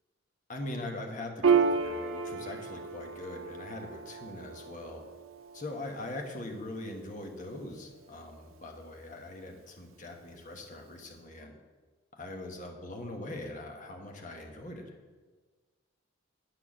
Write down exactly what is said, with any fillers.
I mean, I've I've had the calamari, which was actually quite good, and I had it with tuna as well. So I I actually really enjoyed those, um, by the way. I I ate at some Japanese restaurant recently, and I was, uh, blown away at, uh, how much I enjoyed it.